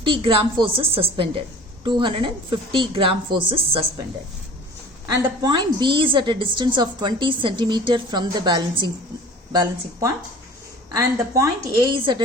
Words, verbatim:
fifty gram force is suspended. two hundred fifty gram force is suspended. And the point B is at a distance of twenty centimeters from the balancing, balancing point. And the point A is at a